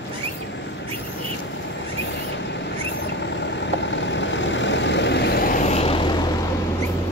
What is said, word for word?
(no speech)